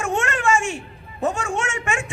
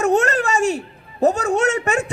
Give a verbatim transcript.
ஊழல்வாதி ஒவ்வொரு ஊழல் பெருத்த